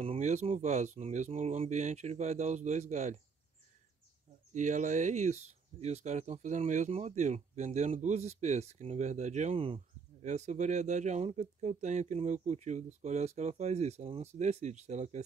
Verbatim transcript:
No mesmo vaso, no mesmo ambiente, ele vai dar os dois galhos. E ela é isso. E os caras estão fazendo o mesmo modelo, vendendo duas espécies, que na verdade é uma. Essa variedade é a única que eu tenho aqui no meu cultivo dos coléus que ela faz isso. Ela não se decide se ela quer